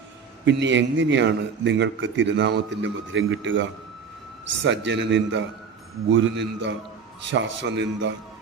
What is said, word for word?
പിന്നെ എങ്ങനെയാണ് നിങ്ങൾക്ക് തിരുനാമത്തിൻ്റെ മധുരം കിട്ടുക? സജ്ജനനിന്ദ, ഗുരുനിന്ദ, ശാസ്ത്രനിന്ദ,